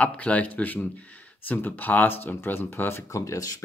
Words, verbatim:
Abgleich zwischen Simple Past und Present Perfect kommt erst später.